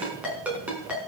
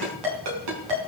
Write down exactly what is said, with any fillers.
(no speech)